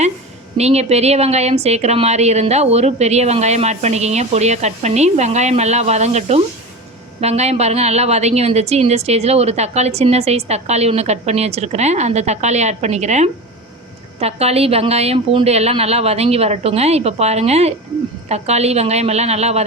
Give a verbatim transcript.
நீங்கள் பெரிய வெங்காயம் சேர்க்குற மாதிரி இருந்தால் ஒரு பெரிய வெங்காயம் ஆட் பண்ணிக்கிங்க, பொடியாக கட் பண்ணி. வெங்காயம் நல்லா வதங்கட்டும். வெங்காயம் பாருங்கள் நல்லா வதங்கி வந்துச்சு. இந்த ஸ்டேஜில் ஒரு தக்காளி, சின்ன சைஸ் தக்காளி ஒன்று கட் பண்ணி வச்சுருக்கிறேன், அந்த தக்காளி ஆட் பண்ணிக்கிறேன். தக்காளி, வெங்காயம், பூண்டு எல்லாம் நல்லா வதங்கி வரட்டுங்க. இப்போ பாருங்கள் தக்காளி, வெங்காயம் எல்லாம் நல்லா வத